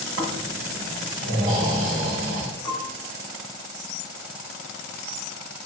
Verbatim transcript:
(no speech)